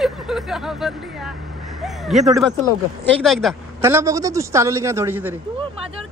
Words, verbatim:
घे थोडी बस लवकर एकदा एकदा त्याला बघू तर तू चालवली का थोडीशी तरी.